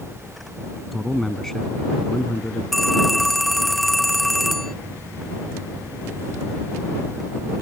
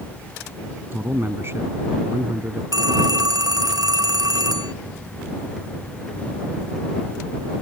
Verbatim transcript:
Total membership one hundred forty.